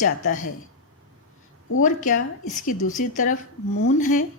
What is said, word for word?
जाता है। और क्या इसकी दूसरी तरफ मून है?